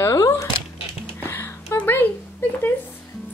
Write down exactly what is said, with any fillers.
Oh, we're ready. Look at this.